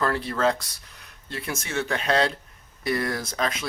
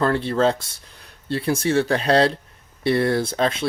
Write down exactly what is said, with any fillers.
Carnegie Rex, you can see that the head is actually